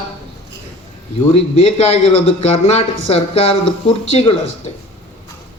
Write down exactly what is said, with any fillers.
ಇವ್ರಿಗೆ ಬೇಕಾಗಿರೋದು ಕರ್ನಾಟಕ ಸರ್ಕಾರದ ಕುರ್ಚಿಗಳಷ್ಟೇ.